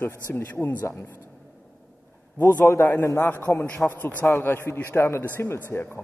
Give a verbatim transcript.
trifft ziemlich unsanft. Wo soll da eine Nachkommenschaft so zahlreich wie die Sterne des Himmels herkommen?